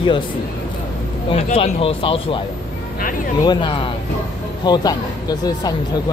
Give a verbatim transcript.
一二四，用砖头烧出来的。哪里的？你问他后站，就是上车库。